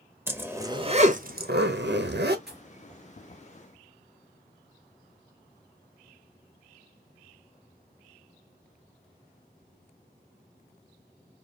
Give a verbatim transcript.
(no speech)